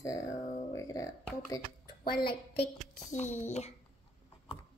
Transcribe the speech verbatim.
So we're gonna open one like the key.